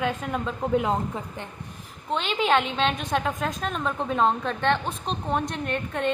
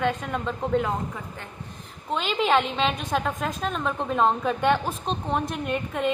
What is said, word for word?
Fractional number को belong करता है। कोई भी एलिमेंट जो सेट ऑफ फ्रैक्शनल नंबर को बिलोंग करता है उसको कौन जनरेट करेगा?